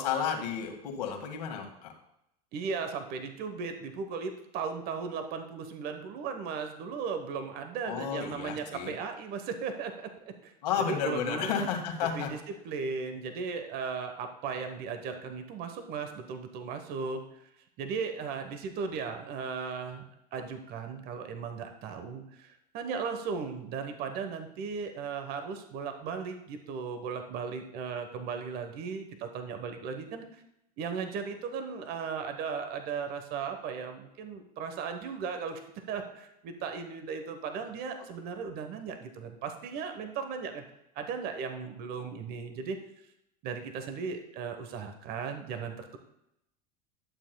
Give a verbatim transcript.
Salah dipukul apa gimana, Kak? Iya, sampai dicubit, dipukul, itu tahun-tahun delapan puluh sembilan puluhan Mas, dulu belum ada Oh, yang iya namanya sih. K-P-A-I Mas. Oh, Jadi bener kalau bener. dulu lebih disiplin, jadi, eee, apa yang diajarkan itu masuk Mas, betul-betul masuk. Jadi, eee, di situ dia, eee, ajukan kalau emang nggak tahu, tanya langsung daripada nanti, eee, harus bolak-balik gitu, bolak-balik, eee, kembali lagi, kita tanya balik lagi, kan yang ngajar itu kan, eee, ada ada rasa apa ya, mungkin perasaan juga kalau kita minta ini, minta itu, padahal dia sebenarnya udah nanya gitu kan. Pastinya mentor nanya kan, "Ada nggak yang belum ini?" Jadi dari kita sendiri, eee, usahakan jangan tertu